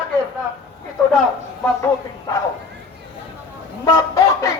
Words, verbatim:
na ito daw mabuting tao. Mabuting